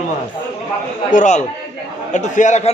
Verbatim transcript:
coral একটু chair